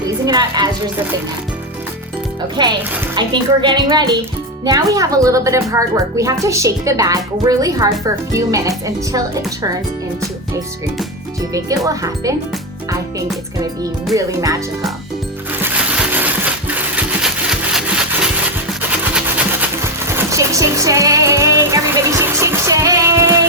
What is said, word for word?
squeezing it out as you're zipping it. Okay, I think we're getting ready. Now we have a little bit of hard work. We have to shake the bag really hard for a few minutes until it turns into ice cream. Do you think it will happen? I think it's gonna be really magical. Shake, shake, shake. Everybody shake, shake, shake.